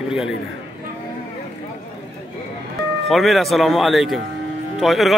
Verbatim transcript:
Birgalikda. Xolmanglar, assalomu alaykum. Toy